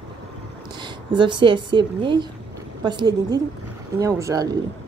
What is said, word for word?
За все семь дней, последний день меня ужалили.